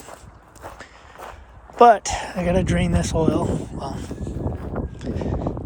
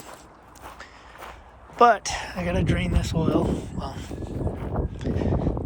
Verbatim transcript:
But I gotta drain this oil. Well,